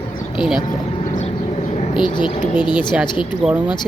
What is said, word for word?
এই দেখো, এই যে একটু বেরিয়েছে, আজকে একটু গরম আছে